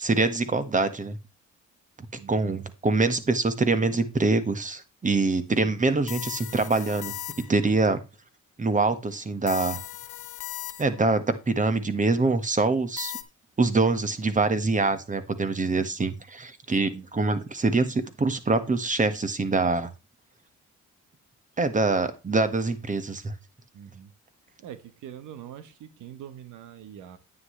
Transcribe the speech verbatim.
seria a desigualdade, né? Porque com, com menos pessoas teria menos empregos e teria menos gente assim trabalhando e teria no alto assim da, é, da, da pirâmide mesmo só os, os donos assim de várias I As, né? Podemos dizer assim, que, como, que seria por os próprios chefes assim da, é, da, da- das empresas, né? Uhum. É que querendo ou não, acho que quem dominar a I A